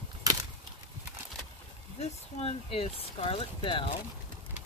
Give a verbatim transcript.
This one is Scarlet Belle.